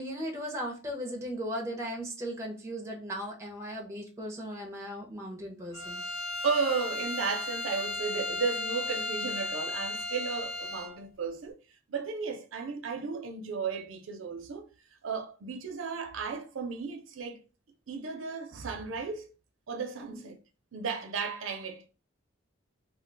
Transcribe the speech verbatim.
You know, it was after visiting Goa that I am still confused that now am I a beach person or am I a mountain person? Oh, in that sense, I would say that there's no confusion at all. I'm still a, a mountain person. But then, yes, I mean, I do enjoy beaches also. Uh, beaches are, I, for me, it's like either the sunrise or the sunset. That, that time it